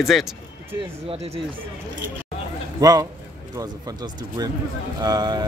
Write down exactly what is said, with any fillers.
Is it? It is what it is. Well, it was a fantastic win. Uh,